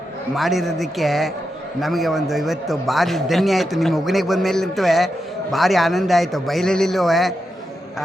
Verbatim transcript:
ಮಾಡಿರೋದಕ್ಕೆ ನಮಗೆ ಒಂದು ಇವತ್ತು ಭಾರಿ ಧನ್ಯ ಆಯಿತು. ನಿಮ್ಮ ಒಗ್ಗನೆಗೆ ಬಂದ ಮೇಲಂತೂ ಭಾರಿ ಆನಂದ ಆಯಿತು. ಬಯಲಲ್ಲಿಲೂ